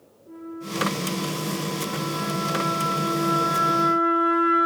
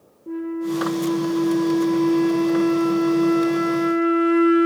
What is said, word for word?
(no speech)